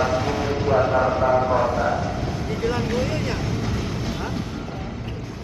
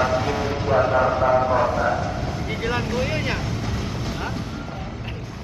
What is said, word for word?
Jakarta Kota. Di Jalan Goyonya.